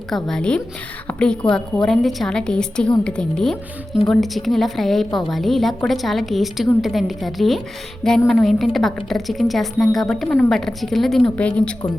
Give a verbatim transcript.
అవ్వాలి. అప్పుడు ఈ కూర అనేది చాలా టేస్టీగా ఉంటుందండి. ఇంకొంటి చికెన్ ఇలా ఫ్రై అయిపోవాలి. ఇలా కూడా చాలా టేస్టీగా ఉంటుందండి కర్రీ. కానీ మనం ఏంటంటే బటర్ చికెన్ చేస్తున్నాం కాబట్టి మనం బటర్ చికెన్లో దీన్ని ఉపయోగించుకుంటాం.